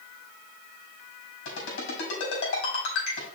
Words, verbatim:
(no speech)